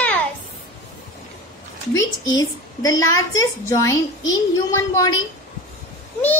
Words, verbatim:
Yes. Which is the largest joint in human body? Knee.